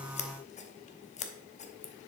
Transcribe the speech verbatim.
(no speech)